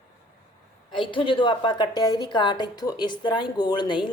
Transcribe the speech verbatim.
ਇੱਥੋਂ ਜਦੋਂ ਆਪਾਂ ਕੱਟਿਆ ਇਹਦੀ ਕਾਟ ਇੱਥੋਂ ਇਸ ਤਰ੍ਹਾਂ ਹੀ ਗੋਲ ਨਹੀਂ